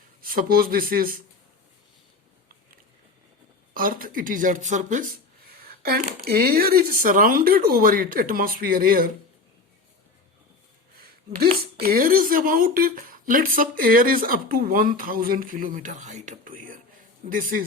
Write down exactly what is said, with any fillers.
Suppose this is earth, it is earth surface, and air is surrounded over it, atmosphere air. This air is about, let's say air is up to one thousand kilometer height up to here. This is